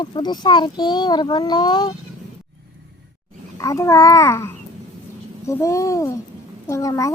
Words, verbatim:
புதுசா இருக்கு ஒரு பொண்ணு. அதுவா இது எங்க மக